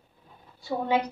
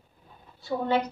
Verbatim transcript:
So next